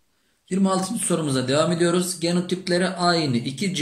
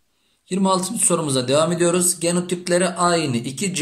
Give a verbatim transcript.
yirmi altıncı sorumuza devam ediyoruz. Genotipleri aynı iki